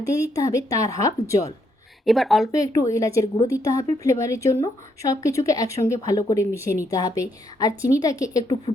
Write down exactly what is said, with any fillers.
দিয়ে দিতে হবে তার হাফ জল। এবার অল্প একটু এলাচের গুঁড়ো দিতে হবে ফ্লেভারের জন্য। সব কিছুকে একসঙ্গে ভালো করে মিশিয়ে নিতে হবে আর চিনিটাকে একটু